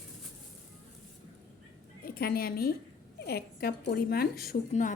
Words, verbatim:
এখানে আমি এক কাপ পরিমাণ শুকনো